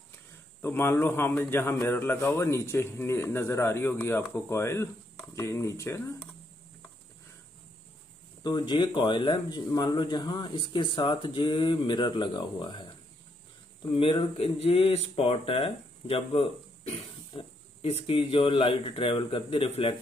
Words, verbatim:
तो मान लो हम जहां मिरर लगा हुआ नीचे नजर आ रही होगी आपको कॉइल, ये नीचे ना, तो ये कॉइल है, मान लो जहां इसके साथ ये मिरर लगा हुआ है, तो मिरर ये स्पॉट है, जब इसकी जो लाइट ट्रेवल करती है रिफ्लेक्ट